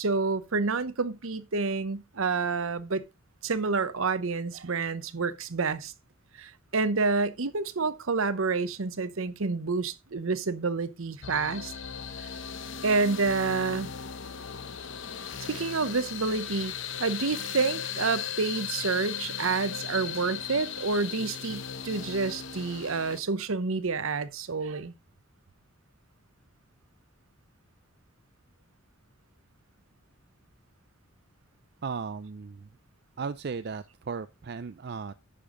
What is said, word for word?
So for non-competing uh, but similar audience brands works best. And uh, even small collaborations, I think, can boost visibility fast. And uh, speaking of visibility, uh, do you think uh, paid search ads are worth it, or do you stick to just the uh, social media ads solely? Um, I would say that for pen, uh,